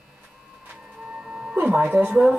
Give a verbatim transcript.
We might as well